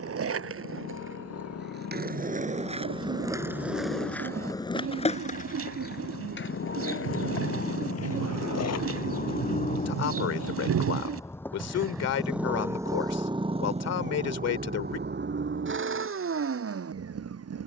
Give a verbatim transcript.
To operate the Red Cloud was soon guiding her on the course, while Tom made his way to the re-